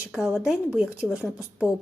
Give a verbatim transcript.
чекала день, бо я хотіла ж на